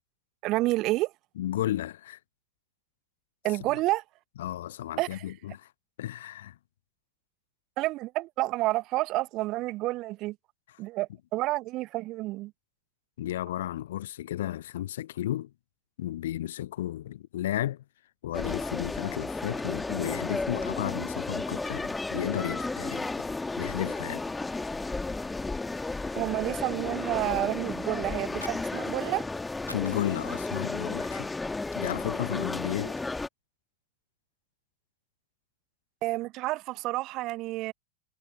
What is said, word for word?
رمي الايه؟ جلة. الجلة؟ اه صباح الخير. اتكلم بجد، لا انا ما اعرفهاش اصلا. رمي الجلة دي دي عبارة عن ايه؟ فهمني. دي عبارة عن قرص كده خمسة كيلو، بيمسكوا اللاعب ويقعد يلف بيه في الكفات لغاية ما يحدفه أبعد مسافة الكرة يقدر يكسب، يحدفها يعني. هما ليه سموها رمي الجلة؟ هي بتبقى اسمها جلة؟ الجلة اه اسمها الجلة أصلا، يعرفوها في الأولمبياد. آه، مش عارفة بصراحة يعني.